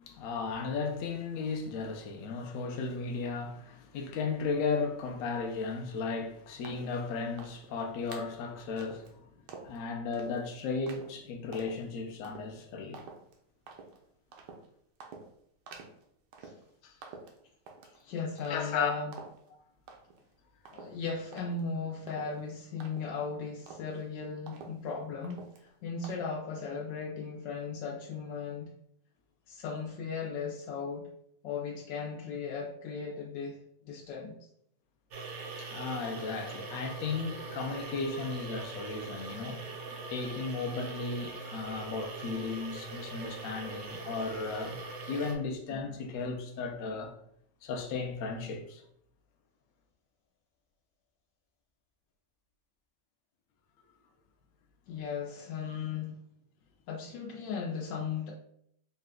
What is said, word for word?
Uh, another thing is jealousy. You know, social media it can trigger comparisons like seeing a friend's party or success, and uh, that strains in relationships unnecessarily. Yes, and uh, F M O fair missing out is a real problem. Instead of uh, celebrating friends' achievement, some fear less out, or which can re- uh, create a di- distance. Ah, exactly. I think communication is the solution, you know, taking openly uh, about feelings, misunderstanding, or uh, even distance, it helps that uh, sustain friendships. Yes, um, absolutely, and some